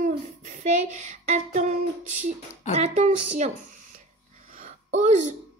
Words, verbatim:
fait attention aux